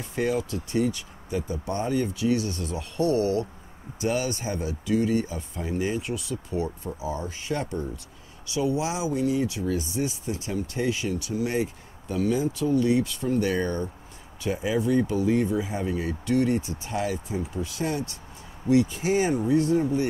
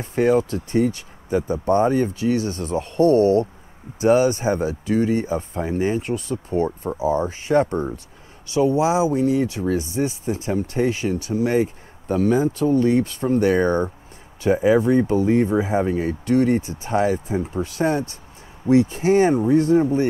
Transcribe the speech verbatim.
fail to teach that the body of Jesus as a whole does have a duty of financial support for our shepherds. So while we need to resist the temptation to make the mental leaps from there to every believer having a duty to tithe ten percent, we can reasonably